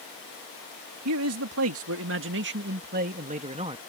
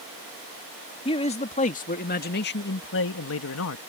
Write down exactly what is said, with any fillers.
Here is the place where imagination in play and later in art